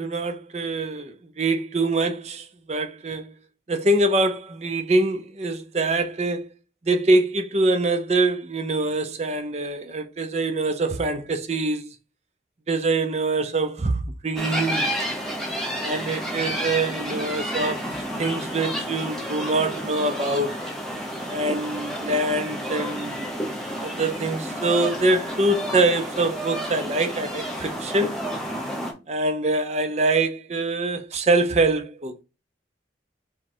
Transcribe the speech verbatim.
do not uh, read too much, but uh, the thing about reading is that uh, they take you to another universe, and uh, it is a universe of fantasies, it is a universe of dreams, and it is a universe of things which you do not know about, and lands and other things. So there are two types of books I like. I like fiction, and uh, I like uh, self-help books.